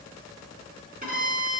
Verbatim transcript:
(no speech)